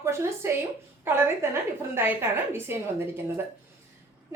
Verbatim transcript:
പക്ഷേ സെയിം കളറിൽ തന്നെ ഡിഫറെൻ്റ് ആയിട്ടാണ് ഡിസൈൻ വന്നിരിക്കുന്നത്.